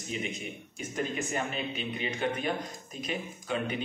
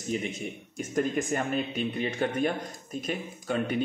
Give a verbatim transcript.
ये देखिए इस तरीके से हमने एक टीम क्रिएट कर दिया। ठीक है, कंटिन्यू